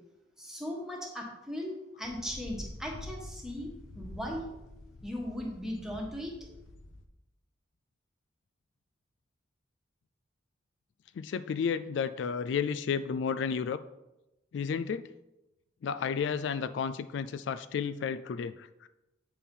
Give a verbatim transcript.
So much appeal and change. I can see why you would be drawn to it. It's a period that uh, really shaped modern Europe, isn't it? The ideas and the consequences are still felt today.